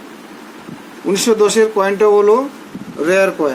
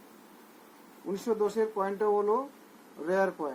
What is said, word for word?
উনিশশো দশের কয়েনটা হলো রেয়ার কয়েন।